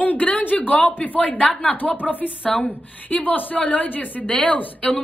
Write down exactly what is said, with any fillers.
Um grande golpe foi dado na tua profissão. E você olhou e disse, Deus, eu não